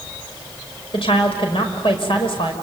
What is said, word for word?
The child could not quite satisfy